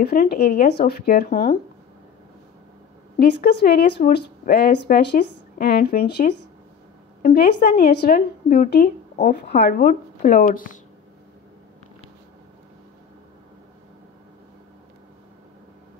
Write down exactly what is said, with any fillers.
different areas of your home. Discuss various wood species and finishes. Embrace the natural beauty of hardwood floors.